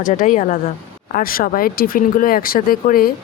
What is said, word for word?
মজাটাই আলাদা। আর সবাই টিফিনগুলো একসাথে করে